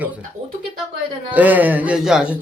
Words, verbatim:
어떻게 닦아야 되나? 네, 이제 아셨죠?